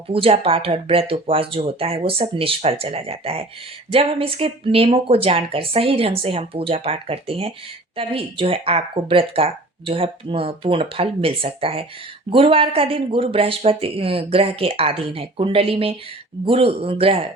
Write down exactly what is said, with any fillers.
पूजा पाठ और व्रत उपवास जो होता है वो सब निष्फल चला जाता है। जब हम इसके नियमों को जानकर सही ढंग से हम पूजा पाठ करते हैं तभी जो है आपको व्रत का जो है पूर्ण फल मिल सकता है। गुरुवार का दिन गुरु बृहस्पति ग्रह के अधीन है। कुंडली में गुरु ग्रह